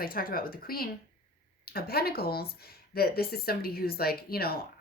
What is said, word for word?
I talked about with the Queen of Pentacles, that this is somebody who's like, you know,